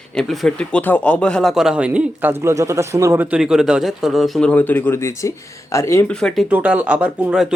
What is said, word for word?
অ্যাম্পলিফায়ারটি কোথাও অবহেলা করা হয়নি, কাজগুলো যতটা সুন্দরভাবে তৈরি করে দেওয়া যায় ততটা সুন্দরভাবে তৈরি করে দিয়েছি। আর এই অ্যাম্পলিফায়ারটি টোটাল আবার পুনরায়